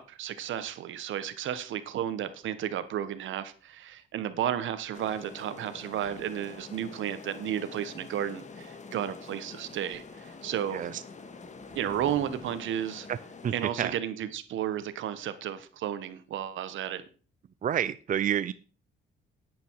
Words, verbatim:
successfully. So I successfully cloned that plant that got broken in half, and the bottom half survived, the top half survived, and this new plant that needed a place in the garden got a place to stay. So, Yes. you know, rolling with the punches and also Yeah. getting to explore the concept of cloning while I was at it. Right. So you